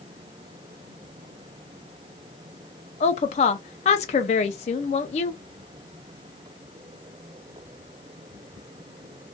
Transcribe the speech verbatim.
Oh, Papa, ask her very soon, won't you?